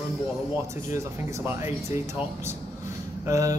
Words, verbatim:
remember what the wattage is. I think it's about eighty tops. Um,